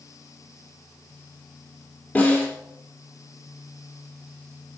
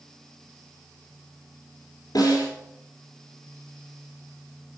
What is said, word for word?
(no speech)